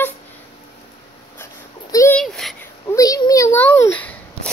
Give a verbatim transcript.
Leave, leave me alone.